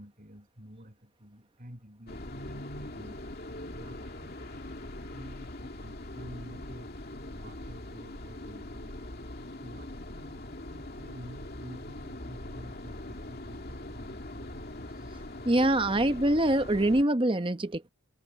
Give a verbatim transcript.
materials more effectively and reduce pollution. Plastic packaging is used to contaminate water sources and land. Water conservation is more crucial because plastic recycling is cheaper. Yeah, I believe renewable energy technology